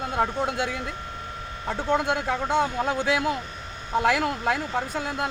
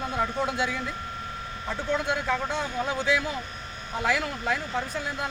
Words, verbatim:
అందరూ అడ్డుకోవడం జరిగింది అడ్డుకోవడం జరిగింది కాకుండా మళ్ళీ ఉదయం ఆ లైన్ లైన్ పర్మిషన్ లేని